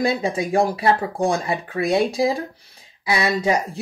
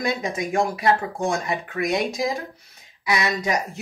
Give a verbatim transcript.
that a young Capricorn had created, and uh,